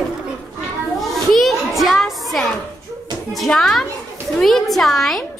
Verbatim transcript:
He just said jump three times.